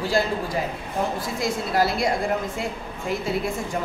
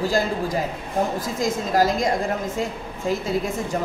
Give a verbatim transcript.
भुजा इंटू भुजा है, तो हम उसी से इसे निकालेंगे अगर हम इसे सही तरीके से जमा